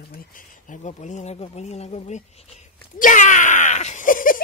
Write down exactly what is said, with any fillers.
Largo a Paulinha, largo a Paulinha, largo a Paulinha.